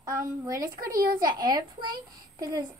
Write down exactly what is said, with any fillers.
um, we're just going to use an airplane because